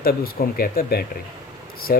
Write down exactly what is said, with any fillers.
तब उसको हम कहते हैं बैटरी।